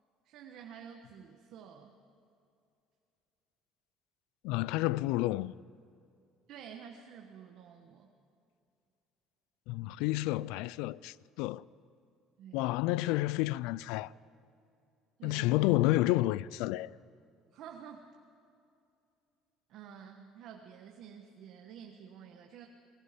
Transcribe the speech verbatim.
甚至还有紫色。呃，它是哺乳动物。对，它是哺乳动物。嗯，黑色、白色、紫色。对哇，那确实非常难猜。那什么动对，物能有这么多颜色嘞？嗯，还有别的信息，再给你提供一个，这个